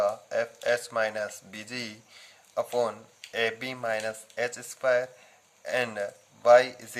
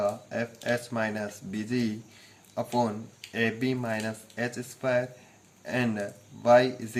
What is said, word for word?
F H minus B ji upon A B minus H square and Y is